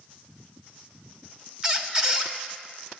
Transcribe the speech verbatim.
(no speech)